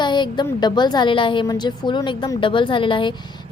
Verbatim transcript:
आहे एकदम डबल झालेला आहे, म्हणजे फुलून एकदम डबल झालेला आहे।